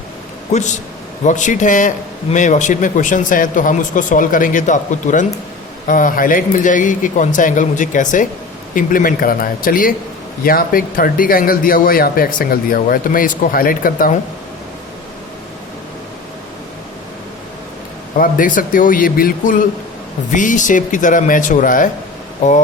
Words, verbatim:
कुछ वर्कशीट हैं में वर्कशीट में क्वेश्चंस हैं, तो हम उसको सॉल्व करेंगे तो आपको तुरंत हाईलाइट मिल जाएगी कि कौन सा एंगल मुझे कैसे इम्प्लीमेंट कराना है। चलिए, यहाँ पे एक थर्टी का एंगल दिया हुआ है, यहाँ पे एक्स एंगल दिया हुआ है, तो मैं इसको हाईलाइट करता हूँ। अब आप देख सकते हो ये बिल्कुल वी शेप की तरह मैच हो रहा है। और